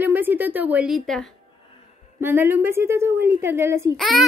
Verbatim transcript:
Un besito a tu abuelita. Mándale un besito a tu abuelita, de así.